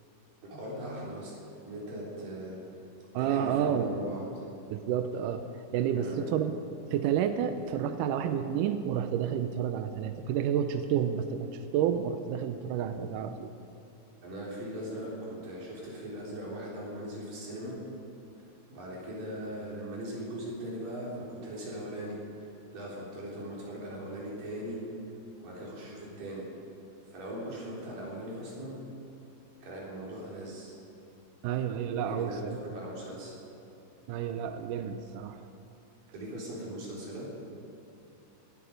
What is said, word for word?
الحوار ده احلى اصلا ان انت ت- اه تلعب فيهم مع اه بعض. بالظبط اه. يعني بالصدفه بقى في ثلاثه اتفرجت على واحد واثنين ورحت داخل متفرج على ثلاثه، وكده كده كنت شفتهم، بس كنت شفتهم ورحت داخل متفرج على ثلاثه على طول. انا الفيل الازرق كنت شفت الفيل الازرق واحد اول ما نزل في السينما. بعد كده لما نزل الجزء التاني بقى فكنت ناسي الاولاني. لا فاضطريت اقوم اتفرج على الاولاني تاني وبعد كده اخش اشوف التاني. فلو انا ما كنتش اتفرجت على الاولاني اصلا كان هيبقى الموضوع ألذ. ايوه ايوه لا هو كأني الصراحه. بتفرج على مسلسل. ايوه لا جامد الصراحه. انت ليك اصلا في المسلسلات؟